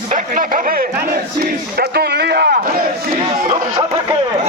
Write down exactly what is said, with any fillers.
দেখলে খাবে তেতুলিয়া রূপসা থেকে